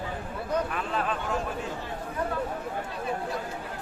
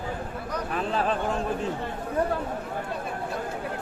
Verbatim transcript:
আল্লাহ গরম বদি